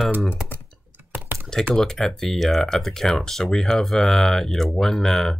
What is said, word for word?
um, take a look at the uh, at the count. So we have uh, you know one uh,